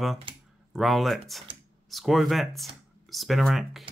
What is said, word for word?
Rowlet, Squirvet, Spinarak,